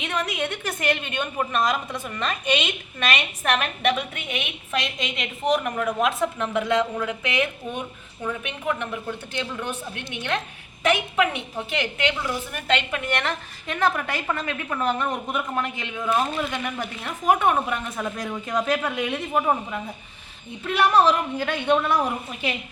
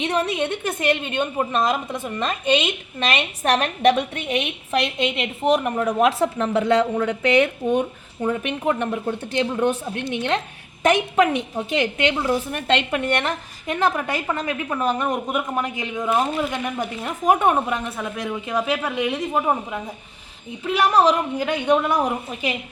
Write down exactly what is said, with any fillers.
இது வந்து எதுக்கு சேல் வீடியோன்னு போட்டு நான் ஆரம்பத்தில் சொன்னால் eight nine seven double three eight five eight eight four நம்மளோட வாட்ஸ்அப் நம்பரில் உங்களோட பேர் ஊர் உங்களோட பின்கோட் நம்பர் கொடுத்து டேபிள் ரோஸ் அப்படின்னு நீங்கள் டைப் பண்ணி ஓகே டேபிள் ரோஸ்ன்னு டைப் பண்ணி ஏன்னா என்ன அப்புறம் டைப் பண்ணாமல் எப்படி பண்ணுவாங்கன்னு ஒரு குதர்க்கமான கேள்வி வரும். அவங்களுக்கு என்னென்னு பார்த்தீங்கன்னா ஃபோட்டோ அனுப்புகிறாங்க சில பேர் ஓகேவா பேப்பரில் எழுதி ஃபோட்டோ அனுப்புகிறாங்க. இப்படி இல்லாமல் வரும் அப்படின்னு கேட்டால் இதை ஒன்றுலாம் வரும் ஓகே.